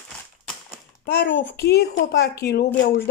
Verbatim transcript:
Parówki chłopaki lubią już